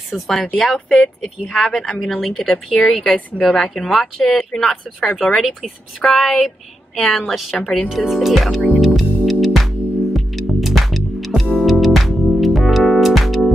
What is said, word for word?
This was one of the outfits. If you haven't, I'm gonna link it up here. You guys can go back and watch it. If you're not subscribed already, please subscribe, and let's jump right into this video.